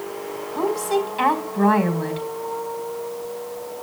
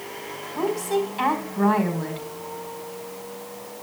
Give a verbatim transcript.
Homesick at Briarwood.